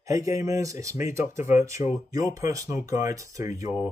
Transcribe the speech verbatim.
Hey gamers, it's me Doctor Virtual, your personal guide through your